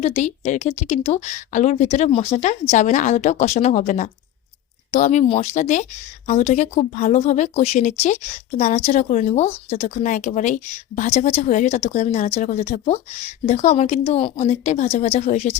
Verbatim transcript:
দিই, এর ক্ষেত্রে কিন্তু আলুর ভিতরে মশলাটা যাবে না, আলুটাও কষানো হবে না। তো আমি মশলা দিয়ে আলুটাকে খুব ভালোভাবে কষিয়ে নিচ্ছি। তো নাড়াচাড়া করে নেব যতক্ষণ না একেবারেই ভাজা ভাজা হয়ে আসে, ততক্ষণ আমি নাড়াচাড়া করতে থাকবো। দেখো আমার কিন্তু অনেকটাই ভাজা ভাজা হয়ে এসেছে।